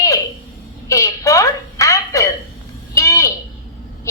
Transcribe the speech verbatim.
A. A for apple. E.